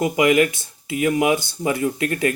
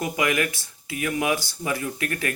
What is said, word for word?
కో pilots, టీఎంఆర్స్ మరియు ticket